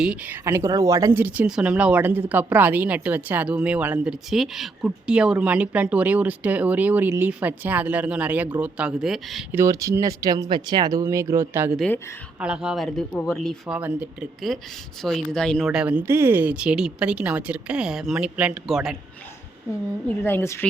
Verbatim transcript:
அன்றைக்கி ஒரு நாள் உடஞ்சிருச்சின்னு சொன்னோம்ல, உடஞ்சதுக்கப்புறம் அதையும் நட்டு வச்சேன், அதுவுமே வளர்ந்துருச்சு. குட்டியாக ஒரு மணி பிளான்ட் ஒரே ஒரு ஸ்டெ ஒரே ஒரு லீஃப் வச்சேன், அதில் இருந்தும் நிறையா க்ரோத் ஆகுது. இது ஒரு சின்ன ஸ்டெம் வச்சேன், அதுவுமே க்ரோத் ஆகுது, அழகாக வருது, ஒவ்வொரு லீஃபாக வந்துட்டுருக்கு. ஸோ இதுதான் என்னோட வந்து செடி இப்போதைக்கு நான் வச்சுருக்க மணி பிளான்ட் கார்டன். இதுதான் எங்கள் ஸ்ட்ரீட்.